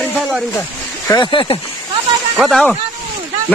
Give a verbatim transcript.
कता हो